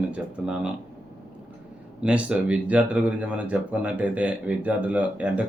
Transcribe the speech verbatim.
నేను చెప్తున్నాను. నెక్స్ట్ విద్యార్థుల గురించి మనం చెప్పుకున్నట్టయితే విద్యార్థులు ఎంట